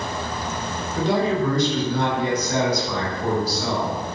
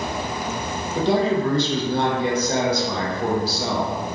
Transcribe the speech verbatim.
But Doctor Bruce was not yet satisfied for himself.